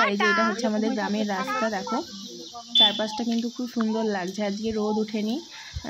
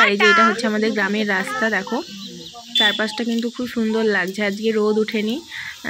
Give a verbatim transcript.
এই যে এটা হচ্ছে আমাদের গ্রামের রাস্তা, দেখো চারপাশটা কিন্তু খুব সুন্দর লাগছে। আজকে রোদ ওঠেনি,